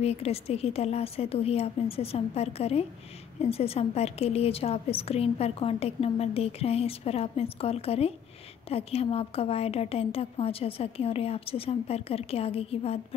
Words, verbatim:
एक रिश्ते की तलाश है तो ही आप इनसे संपर्क करें। इनसे संपर्क के लिए जो आप स्क्रीन पर कॉन्टैक्ट नंबर देख रहे हैं इस पर आप मिस कॉल करें ताकि हम आपका बायोडाटा इन तक पहुंचा सकें और ये आपसे संपर्क करके आगे की बात